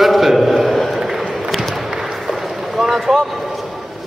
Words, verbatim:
Redfern.